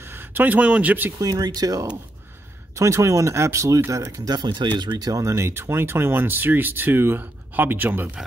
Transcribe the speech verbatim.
twenty twenty-one Gypsy Queen retail. twenty twenty-one Absolute, that I can definitely tell you is retail. And then a twenty twenty-one Series two Hobby Jumbo pack.